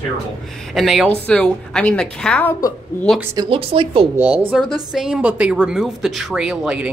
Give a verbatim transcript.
terrible. And they also, I mean, the cab looks, it looks like the walls are the same, but they removed the tray lighting